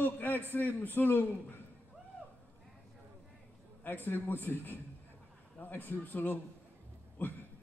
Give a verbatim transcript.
Ekstrim sulung, ekstrim musik, ekstrim sulung.